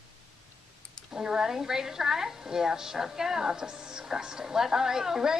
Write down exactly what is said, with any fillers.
You ready? You ready to try it? Yeah, sure. Let's go. Not disgusting. Let's All right, go. You ready?